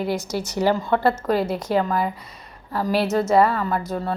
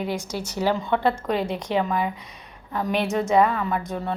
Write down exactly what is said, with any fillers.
রেস্টে ছিলাম। হঠাৎ করে দেখি আমার মেজো যা আমার জন্য